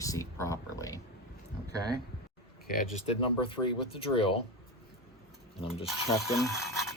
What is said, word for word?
seat properly. Okay. Okay, I just did number three with the drill, and I'm just checking